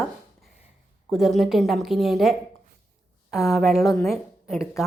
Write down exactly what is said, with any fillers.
കുതിർന്നിട്ടുണ്ട്. നമുക്കിനി അതിൻ്റെ വെള്ളം ഒന്ന് എടുക്കാം.